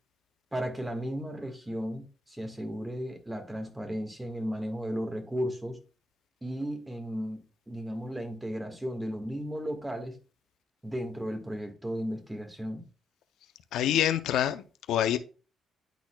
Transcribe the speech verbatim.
para que la misma región se asegure la transparencia en el manejo de los recursos y en, digamos, la integración de los mismos locales dentro del proyecto de investigación. Ahí entra, o ahí